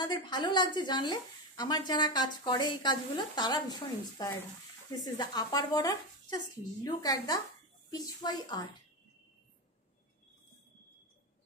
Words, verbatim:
আপনাদের ভালো লাগছে জানলে আমার যারা কাজ করে এই কাজগুলো তারা ভীষণ inspired. This is the upper border, just look at the Pichwai art.